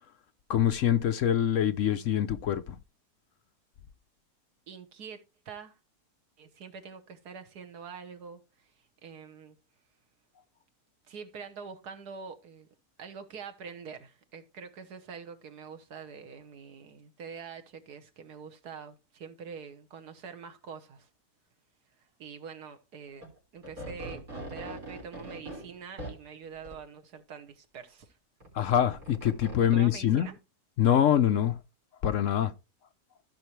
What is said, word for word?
¿Cómo sientes el A D H D en tu cuerpo? Inquieta, eh, siempre tengo que estar haciendo algo, em, siempre ando buscando eh, algo que aprender. Eh, creo que eso es algo que me gusta de mi T D A H, que es que me gusta siempre conocer más cosas. Y bueno, eh, empecé con terapia y tomo medicina y me ha ayudado a no ser tan dispersa. Ajá, ¿y qué tipo ¿Tú de tomas medicina? medicina? No, no, no, para nada.